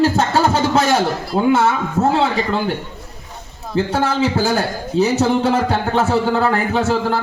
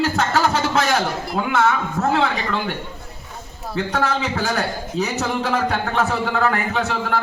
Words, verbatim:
సకల సదుపాయాలు ఉన్న భూమి మనకి ఇక్కడ ఉంది. విత్తనాలు మీ పిల్లలే ఏం చదువుతున్నారు, టెన్త్ క్లాస్ చదువుతున్నారో నైన్త్ క్లాస్ చదువుతున్నారో